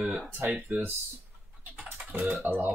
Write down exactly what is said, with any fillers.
type this to allow